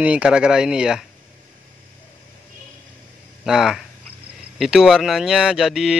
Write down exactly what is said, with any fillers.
Ini gara-gara ini ya. Nah, itu warnanya jadi